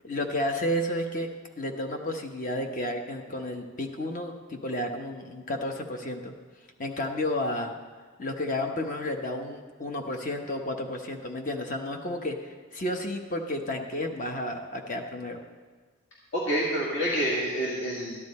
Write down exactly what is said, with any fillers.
Lo que hace eso es que les da una posibilidad de quedar en- con el pick uno, tipo le da como un, un catorce por ciento. En cambio, a los que quedaron primero les da un uno por ciento o cuatro por ciento, ¿me entiendes? O sea, no es como que sí o sí porque tanques vas a, a quedar primero. Ok, pero mira que el, el-